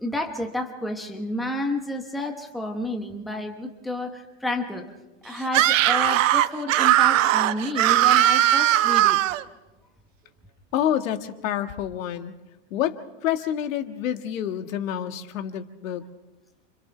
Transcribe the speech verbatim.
That's a tough question. Man's Search for Meaning by Viktor Frankl had a profound impact on me when I first read it. Oh, that's a powerful one. What resonated with you the most from the book?